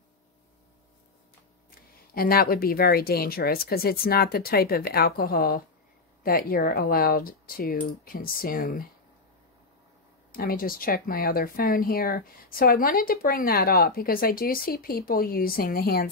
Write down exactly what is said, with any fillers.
And that would be very dangerous because it's not the type of alcohol that you're allowed to consume. Let me just check my other phone here. So I wanted to bring that up because I do see people using the hand